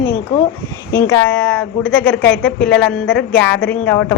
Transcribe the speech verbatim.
ఇంకూ ఇంకా గుడి దగ్గరికి అయితే పిల్లలందరూ గ్యాదరింగ్ అవ్వటం